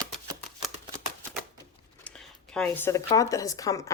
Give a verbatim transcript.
Okay, so the card that has come